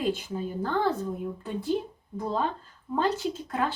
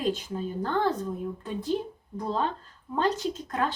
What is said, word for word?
Назвою тоді була «Мальчики краше